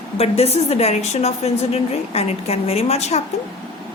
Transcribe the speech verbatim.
But this is the direction of incident ray and it can very much happen.